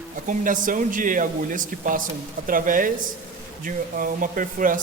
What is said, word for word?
A combinação de agulhas que passam através de uma perfuração